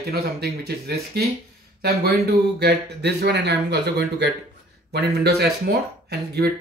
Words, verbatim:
you know, something which is risky. So I'm going to get this one, and I'm also going to get one in Windows S mode and give it